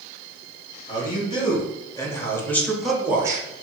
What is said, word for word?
How do you do? And how's Mister Pugwash?